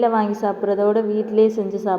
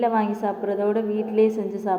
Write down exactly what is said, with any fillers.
வாங்கி சாப்பிட்றத விட வீட்டிலே செஞ்சு சாப்பிட்றது